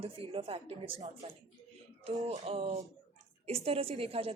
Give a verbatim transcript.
The field of acting it's not funny. तो इस तरह से देखा जाए